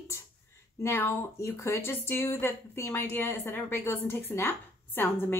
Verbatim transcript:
Now, you could just do that. The theme idea is that everybody goes and takes a nap. Sounds amazing.